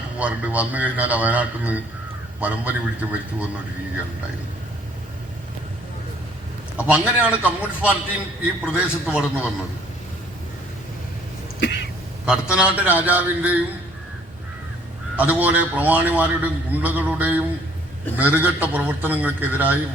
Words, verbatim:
പോകാറുണ്ട്. വന്നു കഴിഞ്ഞാൽ വയനാട്ടിൽ നിന്ന് മലമ്പനി പിടിച്ച് മരിച്ചു പോകുന്ന ഒരു രീതിയാണ് ഉണ്ടായിരുന്നത്. അപ്പൊ അങ്ങനെയാണ് കമ്മ്യൂണിസ്റ്റ് പാർട്ടിയും ഈ പ്രദേശത്ത് വളർന്നു വന്നത്. കടത്തനാട്ട് രാജാവിന്റെയും അതുപോലെ പ്രമാണിമാരുടെയും ഗുണ്ടകളുടെയും നെറുകെട്ട പ്രവർത്തനങ്ങൾക്കെതിരായി